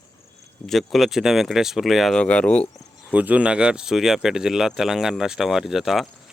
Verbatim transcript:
జక్కుల చిన్న వెంకటేశ్వర్లు యాదవ్ గారు, హుజూర్ నగర్, సూర్యాపేట జిల్లా, తెలంగాణ రాష్ట్రం వారి జత